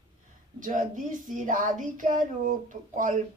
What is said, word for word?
যদি শ্রী রাধিকা রূপ কল্প